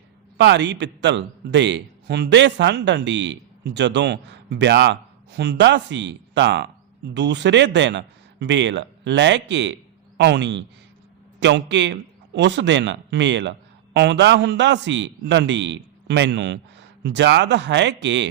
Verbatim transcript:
ਭਾਰੀ ਪਿੱਤਲ ਦੇ ਹੁੰਦੇ ਸਨ ਡੰਡੀ। ਜਦੋਂ ਵਿਆਹ ਹੁੰਦਾ ਸੀ ਤਾਂ ਦੂਸਰੇ ਦਿਨ ਮੇਲ ਲੈ ਕੇ ਆਉਣੀ, ਕਿਉਂਕਿ ਉਸ ਦਿਨ ਮੇਲ ਆਉਂਦਾ ਹੁੰਦਾ ਸੀ ਡੰਡੀ। ਮੈਨੂੰ ਯਾਦ ਹੈ ਕਿ